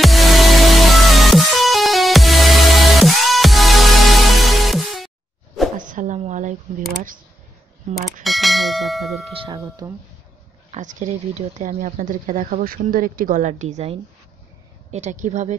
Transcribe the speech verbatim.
আসসালামু আলাইকুম viewers, mark fashion হাউসে আপনাদেরকে স্বাগতম। আজকের এই ভিডিওতে আমি আপনাদেরকে দেখাবো সুন্দর একটি গলার ডিজাইন। এটা কিভাবে